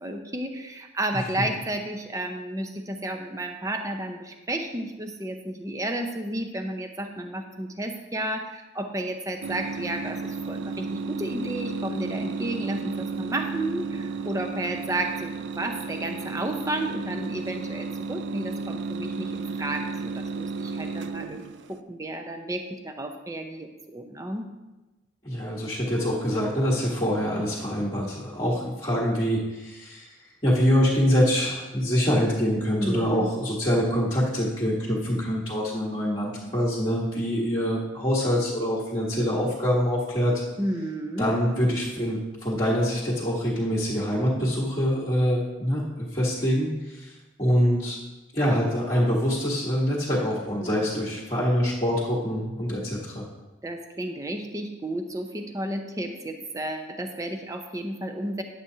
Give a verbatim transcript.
voll okay. Aber gleichzeitig, ähm, müsste ich das ja auch mit meinem Partner dann besprechen. Ich wüsste jetzt nicht, wie er das so sieht, wenn man jetzt sagt, man macht so 'n Testjahr, ob er jetzt halt sagt: „Ja, das ist voll 'ne richtig gute Idee, ich komme dir da entgegen, lass uns das mal machen.“ Oder ob er halt sagt so: „Was, der ganze Aufwand?“ Und dann eventuell zurück: „Ne, das kommt für mich nicht infrage.“ So, das müsste ich halt dann mal irgendwie gucken, wie er dann wirklich darauf reagiert so, ne? Ja, also ich hätte jetzt auch gesagt, ne, dass ihr vorher alles vereinbart. Auch Fragen wie, ja, wie ihr euch gegenseitig Sicherheit geben könnt oder Mhm. auch soziale Kontakte ge knüpfen könnt dort in 'nem neuen Land quasi, ne? Wie ihr Haushalts oder auch finanzielle Aufgaben aufklärt. Mhm. Dann würde ich fin von deiner Sicht jetzt auch regelmäßige Heimatbesuche, äh, ne, festlegen und ja, halt ein bewusstes, äh, Netzwerk aufbauen, sei es durch Vereine, Sportgruppen und et cetera. Das klingt richtig gut, so viel tolle Tipps. Jetzt, äh das werde ich auf jeden Fall umse